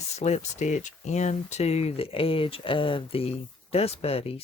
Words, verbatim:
slip stitch into the edge of the Dust Buddies